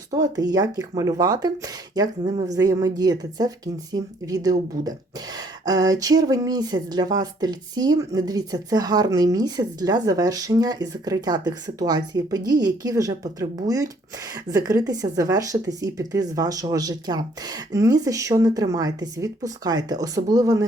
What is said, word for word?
використовувати і як їх малювати, як з ними взаємодіяти. Це в кінці відео буде. Червень місяць для вас, тельці, дивіться, це гарний місяць для завершення і закриття тих ситуацій і подій, які вже потребують закритися, завершитись і піти з вашого життя. Ні за що не тримайтесь, відпускайте, особливо не